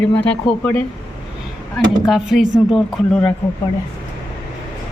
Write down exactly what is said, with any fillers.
માં રાખવો પડે અને કા ફ્રીજનો ડોર ખુલ્લો રાખવો પડે.